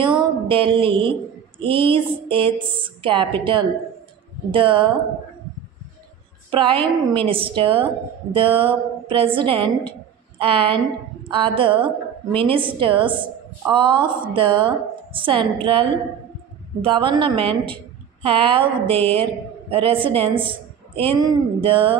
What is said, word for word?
New Delhi is its capital. The Prime Minister, the President, and other ministers of the central government have their residence in the